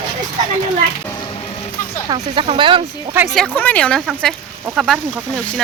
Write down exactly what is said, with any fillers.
थांसै जाखांबाय आं अखा एसे खमायनायावनो थांसै अखा बारहुंखाखौ नेवसिनानै